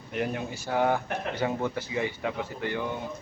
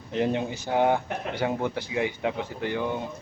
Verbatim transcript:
Ayan yung isa, isang butas guys. Tapos ito yung